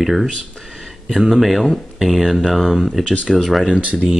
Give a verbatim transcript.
readers in the mail, and um, it just goes right into the